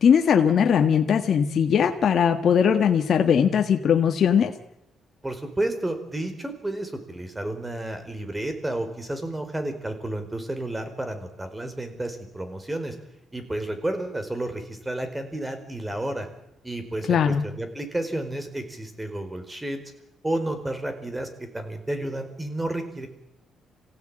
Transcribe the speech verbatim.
¿Tienes alguna herramienta sencilla para poder organizar ventas y promociones? Por supuesto, de hecho puedes utilizar una libreta o quizás una hoja de cálculo en tu celular para anotar las ventas y promociones. Y pues recuerda, solo registra la cantidad y la hora. Y pues en Claro. cuestión de aplicaciones existe Google Sheets o notas rápidas que también te ayudan y no requieren